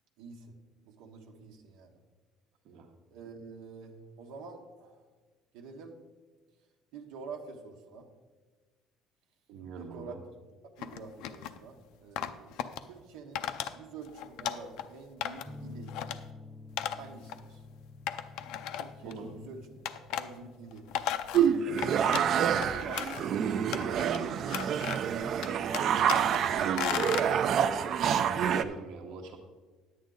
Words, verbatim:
İyisin. Bu konuda çok iyisin yani. Ya. Ee, o zaman gelelim bir coğrafya sorusuna. Bir Dinliyorum abi. coğrafya, bir coğrafya sorusuna. Ee, Türkiye'nin yüz ölçümü olarak en büyük ili hangisidir? Türkiye'nin yüz Bunu ölçümü en büyük ili. bilmiyorum ya. Buna çok.